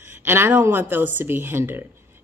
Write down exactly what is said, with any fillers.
And I don't want those to be hindered.